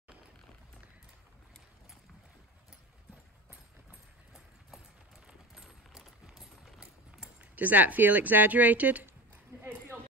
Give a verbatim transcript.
Does that feel exaggerated? It feels